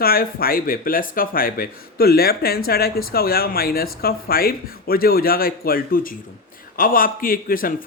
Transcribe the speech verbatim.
का है फाइव है, प्लस का फाइव है, तो लेफ्ट हैंड साइड है किसका हो जाएगा माइनस का फाइव और जो हो जाएगा इक्वल टू जीरो। अब आपकी इक्वेशन